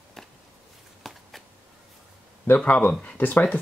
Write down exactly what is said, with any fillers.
No problem. Despite the